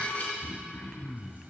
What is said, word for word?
(no speech)